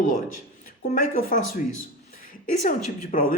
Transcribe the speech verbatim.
lote. Como é que eu faço isso? Esse é um tipo de problema